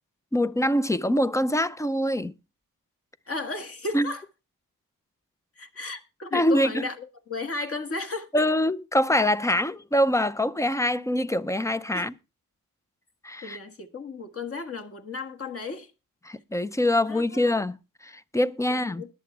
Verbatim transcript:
Một năm chỉ có một con giáp thôi. Ờ. Có phải Làm câu gì hỏi cơ? mẹo là mười hai con giáp? Ừ, có phải là tháng đâu mà có mười hai như kiểu mười hai tháng. Thì là chỉ có một con giáp là một năm con đấy. Đấy chưa, vui chưa? Tiếp nha. Ừ.